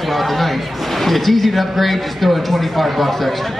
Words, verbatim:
throughout the night. It's easy to upgrade, just throw in twenty-five bucks extra.